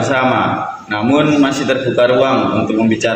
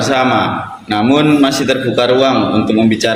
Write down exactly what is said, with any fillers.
sama, namun masih terbuka ruang untuk membicarakan